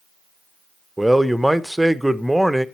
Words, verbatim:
Well, you might say good morning.